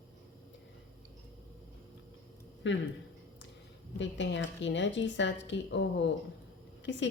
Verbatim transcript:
हम्म देखते हैं आपकी एनर्जी सच की। ओहो, किसी